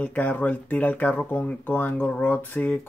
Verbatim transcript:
el carro, él tira el carro con, con Angle Roxy,